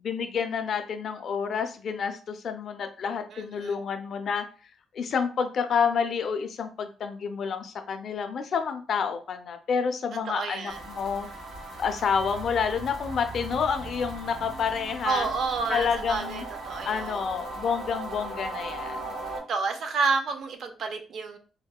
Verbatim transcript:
binigyan na natin ng oras, ginastusan mo na't lahat Mm. tinulungan mo na, isang pagkakamali o isang pagtanggi mo lang sa kanila masamang tao ka na. Pero sa mga Totoo anak 'yan. mo, asawa mo, lalo na kung matino ang iyong nakapareha, Oo, sabagay talagang totoo 'yun. ano, bonggang-bongga na 'yan. Totoo, at saka huwag mong ipagpalit yung